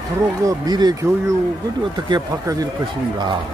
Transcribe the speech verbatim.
앞으로 그 미래 교육을 어떻게 바꿔질 것인가.